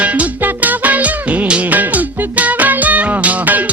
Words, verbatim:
ముద్ద కావాలా ముద్దు కావాలా